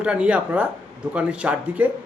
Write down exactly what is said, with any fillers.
নিয়ে আপনারা দোকানের চারদিকে